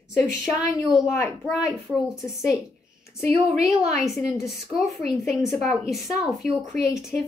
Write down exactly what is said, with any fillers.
So shine your light bright for all to see. So you're realising and discovering things about yourself, your creativity.